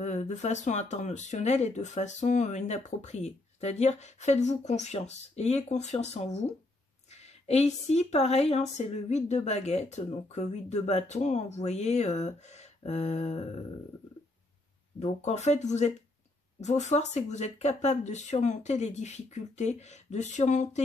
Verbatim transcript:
euh, de façon intentionnelle et de façon euh, inappropriée. C'est-à-dire, faites-vous confiance, ayez confiance en vous. Et ici, pareil, hein, c'est le huit de baguette, donc euh, huit de bâton, hein, vous voyez. Euh, euh, donc en fait, vous êtes, vos forces, c'est que vous êtes capable de surmonter les difficultés, de surmonter